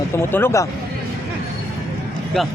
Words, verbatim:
Tumutunog ah.